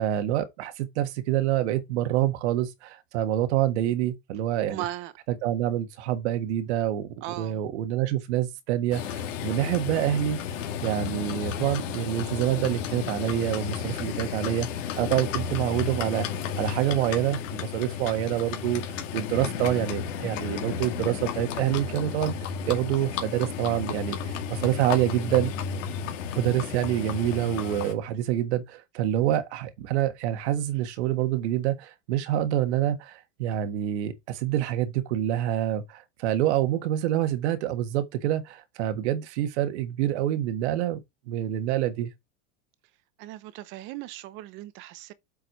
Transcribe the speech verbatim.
اللي هو حسّيت نَفْسي كده اللي هو بقيت برّاهم خالص، فالموضوع طبعًا ضايقني، فاللي هو يعني ما محتاج طبعًا أعمل صحاب بقى جديدة و آه. وإن أنا أشوف ناس تانية، ومن ناحية بقى أهلي، يعني طبعًا الالتزامات بقى اللي كانت عليّا والمصاريف اللي كانت عليّا، أنا طبعًا كنت معوّدهم على على حاجة معيّنة ومصاريف معيّنة برضه، والدراسة طبعًا يعني يعني برضه الدراسة بتاعة أهلي كانوا طبعًا بياخدوا في مدارس طبعًا يعني مصاريفها عالية جدًا، مدارس يعني جميلة و وحديثة جدًا، فاللي هو ح أنا يعني حاسس إن الشغل برضه الجديد ده مش هاقدر إن أنا يعني أسِدّ الحاجات دي كلّها، فاللي هو أو ممكن مثلًا لو هاسِدّها تبقى بالضبط كده، فبجد في فرق كبير أوي من النقلة من النقلة دي. أنا متفهمة الشعور اللي أنت حاساه.